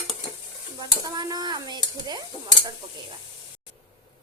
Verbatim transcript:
ବର୍ତ୍ତମାନ ଆମେ ଏଥିରେ ମଟର ପକେଇବା।